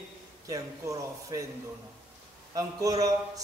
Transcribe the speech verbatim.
che ancora offendono, ancora